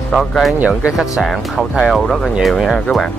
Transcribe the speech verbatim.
Có cái những cái khách sạn hotel rất là nhiều nha các bạn.